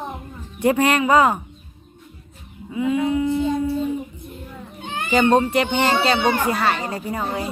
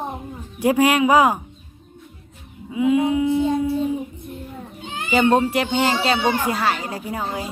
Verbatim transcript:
เจ็บแห้งบ่อืมแก้มบุ๋มเจ็บแห้งแก้มบุ๋มสิหายเลยพี่น้องเอ้ย